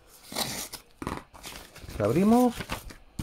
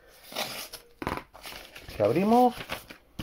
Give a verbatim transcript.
que abrimos